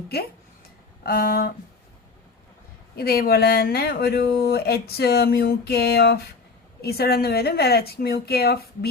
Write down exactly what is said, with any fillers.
okay, ഇതേപോലെ തന്നെ ഒരു H mu K of Z എന്ന് വരും, വേറെ H mu K of B